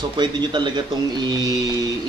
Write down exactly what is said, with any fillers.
So pwede nyo talaga itong i